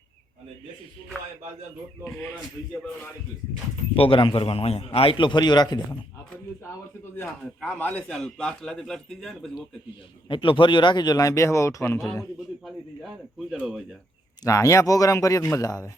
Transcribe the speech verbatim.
Programme કરવાનો અહીંયા આ એટલો ફરિયો રાખી દેવાનો. કામ હાલે છે, પ્લાસ્ટર લાદી પ્લાસ્ટર થઈ જાય ને પછી ઓકે થઈ જાય. એટલો ફરિયો રાખી જો, અહીં બેહવા ઉઠવાનું થઈ જાય. બધું ખાલી થઈ જાય ને ફૂલ જડો હોય જાય. અહીંયા પ્રોગ્રામ કરીએ તો મજા આવે.